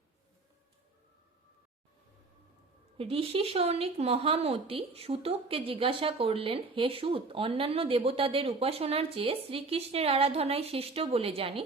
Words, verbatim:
ঋষি সৌনিক মহামতি সূতককে জিজ্ঞাসা করলেন, হে সূত, অন্যান্য দেবতাদের উপাসনার চেয়ে শ্রীকৃষ্ণের আরাধনাই শ্রেষ্ঠ বলে জানি,